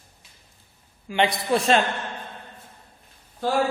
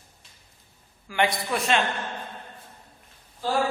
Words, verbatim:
Next question. So